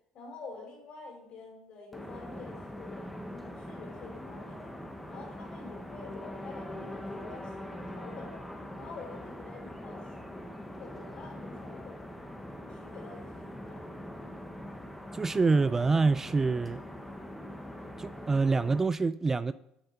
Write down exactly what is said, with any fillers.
然后我另外一边的一个方队是视觉设计方面，然后他们也会有带有一个类似的讨论，然后我们准备比较是文案的讨论，区别在哪里？就是文案是，就呃两个都是两个